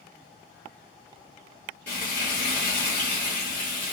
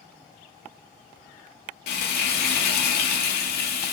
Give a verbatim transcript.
(no speech)